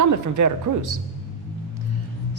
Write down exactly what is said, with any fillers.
coming from Veracruz.